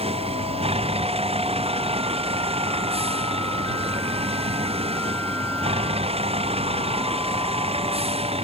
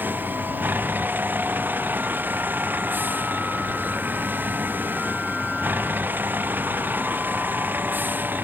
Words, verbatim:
(no speech)